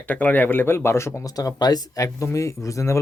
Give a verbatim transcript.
একটা colour available, বারোশো পঞ্চাশ টাকা প্রাইস, একদমই রিজনেবল